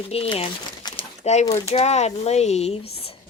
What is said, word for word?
again. They were dried leaves.